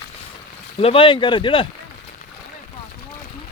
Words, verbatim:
ले भयंकर जेड़ा